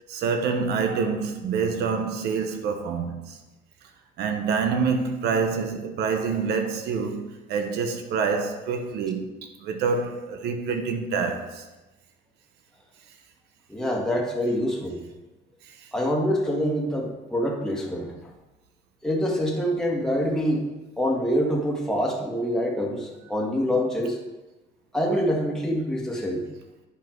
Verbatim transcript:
certain items based on sales performance. And dynamic prices, pricing lets you adjust price quickly without reprinting tags. Yeah, that's very useful. I always struggle with the product placement. If the system can guide me on where to put fast moving items on new launches, I will definitely increase the sale.